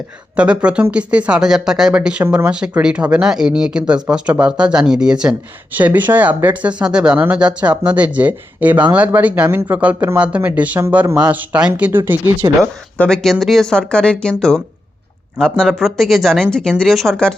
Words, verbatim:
তবে প্রথম কিস্তি ষাট হাজার টাকা এবার ডিসেম্বর মাসে ক্রেডিট হবে না, এ নিয়ে কিন্তু স্পষ্ট বার্তা জানিয়ে দিয়েছেন। সে বিষয়ে আপডেটসের সাথে জানানো যাচ্ছে আপনাদের যে এই বাংলার বাড়ি গ্রামীণ প্রকল্পের মাধ্যমে ডিসেম্বর মাস টাইম কিন্তু ঠিকই ছিল, তবে কেন্দ্রীয় সরকারের কিন্তু আপনারা প্রত্যেকে জানেন যে কেন্দ্রীয় সরকার